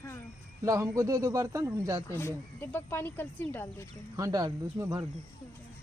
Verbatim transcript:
हाँ। ला हमको दे दो बर्तन, हम जाते हैं। दीपक पानी कलसी में डाल देते हैं। हाँ डाल दो, उसमें भर दो।